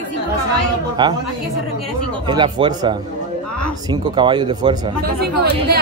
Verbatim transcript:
¿Ah? ¿A qué se refiere cinco caballos? Es la fuerza. Cinco caballos de fuerza.